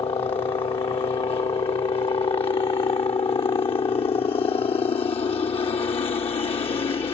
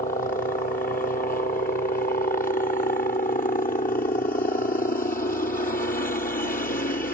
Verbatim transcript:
(no speech)